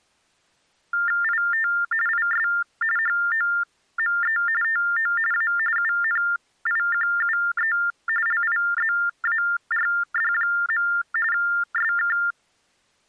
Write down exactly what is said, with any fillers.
(no speech)